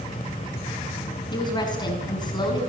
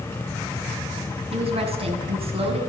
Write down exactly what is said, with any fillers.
Use resting and slowly